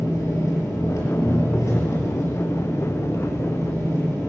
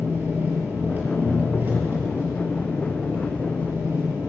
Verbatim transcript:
(no speech)